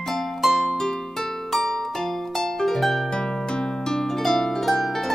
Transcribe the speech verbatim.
(no speech)